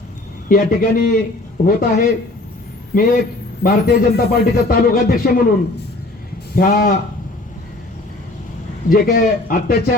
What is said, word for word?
या ठिकाणी होत आहे। मी एक भारतीय जनता पार्टीचा तालुका अध्यक्ष म्हणून ह्या जे काय अत्याचार